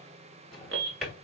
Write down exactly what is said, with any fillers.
(no speech)